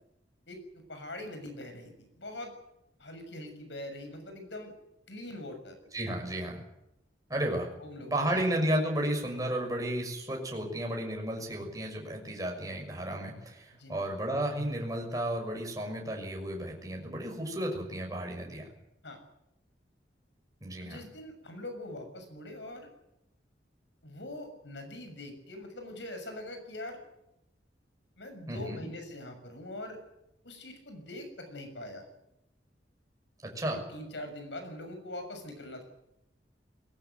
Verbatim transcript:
एक पहाड़ी नदी बह रही थी, बहुत हल्की-हल्की बह रही मतलब एकदम क्लीन वाटर। जी हाँ, जी हाँ। अरे वाह! हम लोग गए। पहाड़ी नदियाँ तो बड़ी सुंदर और बड़ी स्वच्छ होती हैं, बड़ी निर्मल सी होती हैं, जो बहती जाती हैं एक धारा में जी, और बिल्कुल। बड़ा ही निर्मलता और बड़ी सौम्यता लिए हुए बहती हैं, तो बड़ी खूबसूरत होती हैं पहाड़ी नदियाँ। हाँ, तो जी हाँ। जिस दिन हम लोग वो वापस मुड़े और वो नदी देख के मतलब मुझे ऐसा लगा कि यार मैं हुँ, दो हुँ। महीने से यहाँ पर हूँ और उस चीज़ को देख तक नहीं पाया। अच्छा। और तीन चार दिन बाद हम लोगों को वापस निकलना था।